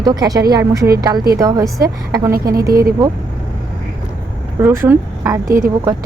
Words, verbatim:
তো খেসারি আর মুসুরির ডাল দিয়ে দেওয়া হয়েছে। এখন এখানে দিয়ে দিব রসুন আর দিয়ে দিব কয়েকটা